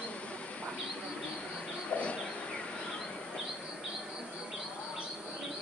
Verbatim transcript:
(no speech)